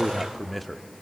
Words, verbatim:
without permitter.